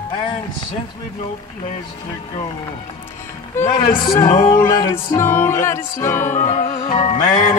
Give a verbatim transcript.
And since we've no place to go, let it snow, let it snow, let it snow. Man,